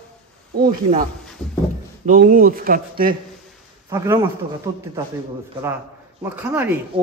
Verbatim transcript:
大きな道具を使って桜マスとか取ってたということですから、まあ、かなり